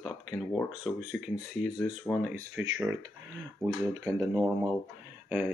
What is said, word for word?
setup can work. So as you can see, this one is featured with a kind of normal uh,